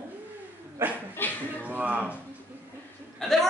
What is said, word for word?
Wow. And then we're